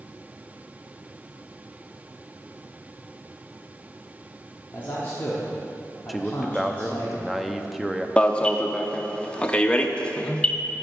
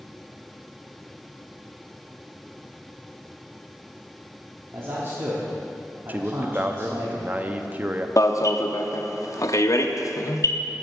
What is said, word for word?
As I stood, she looked about her with naive curiosity. Okay, you ready? Mm-hmm.